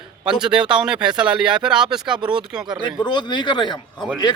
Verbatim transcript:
पंच देवताओं ने फैसला लिया है, फिर आप इसका विरोध क्यों कर रहे हैं? विरोध नहीं कर रहे हम हम एक